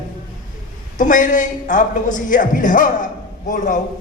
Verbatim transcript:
तो मैंने आप लोगों से ये अपील है और बोल रहा हूँ